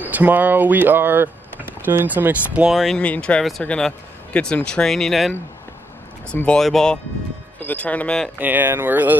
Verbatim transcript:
Tomorrow we are doing some exploring. Me and Travis are gonna get some training in, some volleyball for the tournament, and we're